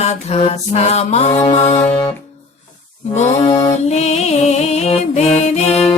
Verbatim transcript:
রাধা সা মা মা বলে দে রে।